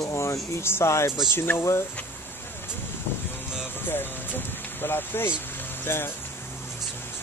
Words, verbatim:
on each side, but you know what? Okay, but I think that